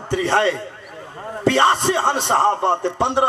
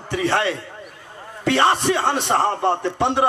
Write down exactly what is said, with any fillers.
है प्यासे हन सहाबा ते पंद्रह